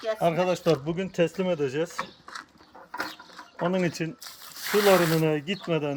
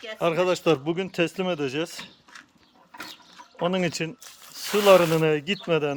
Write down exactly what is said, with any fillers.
Gelsin. Arkadaşlar bugün teslim edeceğiz. Onun için sularına gitmeden